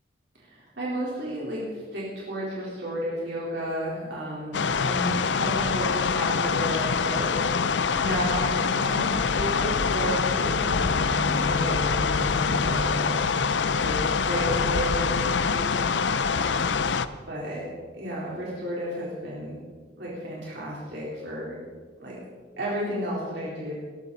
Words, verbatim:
I mostly, like, stick towards restorative yoga, um, I'm I don't know if you have ever, like, dealt with no? It's just really like, to get away from but, yeah, restorative has been, like, fantastic for, like, everything else that I do.